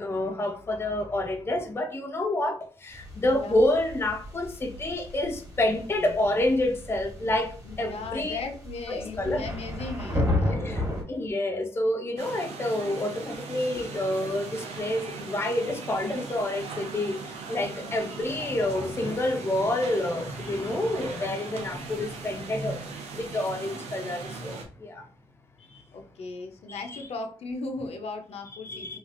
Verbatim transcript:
uh, hub for the oranges. But you know what? The whole Nagpur city is painted orange itself, like Yeah, every that's it's ma- color. amazing. Yeah, so you know it uh, automatically uh, displays why it is called as the orange city. Like every uh, single wall, uh, you know, there in the Nagpur is painted uh, with the orange color. So yeah. Okay, so nice to talk to you about Nagpur city.